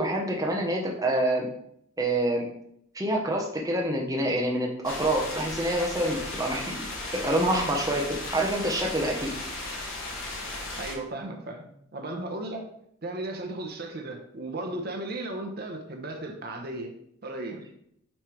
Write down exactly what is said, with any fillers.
باحب كمان إن هي تبقى آآ فيها crust كده من الجنا يعني من الأطراف، بحيث إن هي مثلًا تبقى مح تبقى لونها أحمر شوية كده، عارف أنت الشكل ده أكيد. ايوه فاهمك فاهم. طب انا هقول لك تعمل ايه عشان تاخد الشكل ده، وبرضه تعمل ايه لو انت بتحبها تبقى عاديه طريه.